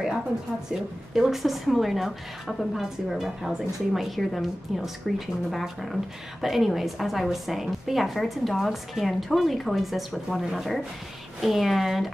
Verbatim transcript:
Aponpatsu, they look so similar now. Aponpatsu are roughhousing, so you might hear them, you know, screeching in the background. But anyways, as I was saying, but yeah, ferrets and dogs can totally coexist with one another, and